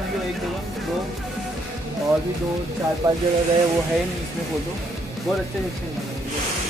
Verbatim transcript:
जो एक जगह दो और भी दो चार पांच जगह गए वो है नहीं इसमें फ़ोटो, बहुत अच्छे अच्छे